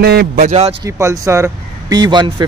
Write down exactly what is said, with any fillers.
ने बजाज की Pulsar P one fifty